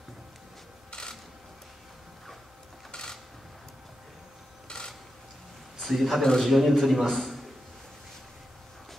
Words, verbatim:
続いて縦のじゅうよに移ります。